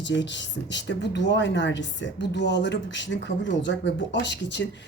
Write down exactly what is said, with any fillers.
kişisin. İşte bu dua enerjisi, bu duaları bu kişinin kabul olacak ve bu aşk için